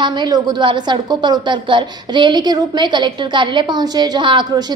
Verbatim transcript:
में लोगों द्वारा सड़कों पर उतरकर रैली के रूप में कलेक्टर कार्यालय पहुंचे, जहां आक्रोशित